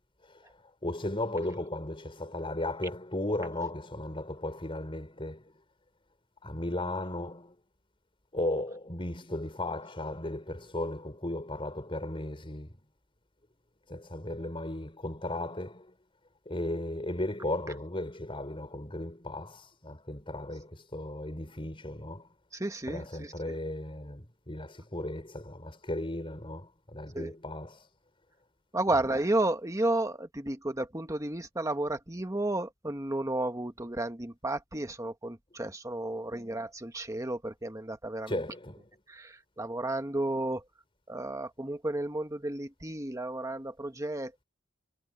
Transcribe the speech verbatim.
o se no poi dopo quando c'è stata la riapertura, no, che sono andato poi finalmente a Milano, ho visto di faccia delle persone con cui ho parlato per mesi senza averle mai incontrate, e, e mi ricordo comunque che giravi, no, col Green Pass, anche entrare in questo edificio, no? Sì, sì, C'era sì, sì, sempre lì la sicurezza con la mascherina, no? Dal sì. Green Pass. Ma guarda, Eh, io, io ti dico, dal punto di vista lavorativo non ho avuto grandi impatti e sono, con- cioè, sono- ringrazio il cielo perché mi è andata veramente certo, bene. Lavorando eh, comunque nel mondo dell'I T, lavorando a progetti,